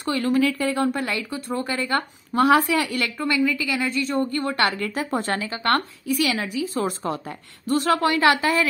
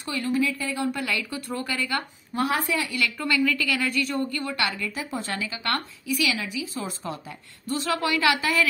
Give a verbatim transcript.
को इल्यूमिनेट करेगा, उन पर लाइट को थ्रो करेगा, वहां से इलेक्ट्रोमैग्नेटिक एनर्जी जो होगी वो टारगेट तक पहुंचाने का काम इसी एनर्जी सोर्स का होता है। दूसरा पॉइंट आता है